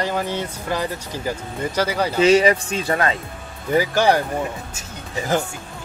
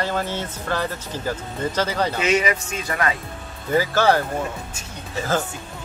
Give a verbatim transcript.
タイワニーズフライドチキンってやつめっちゃでかいな。 ティーエフシー じゃない。でかいもう ティーエフシー